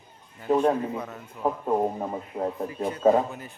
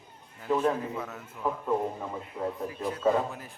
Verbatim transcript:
तेवढ्या निमित्त फक्त ओम नमः शिवायचा जप करा.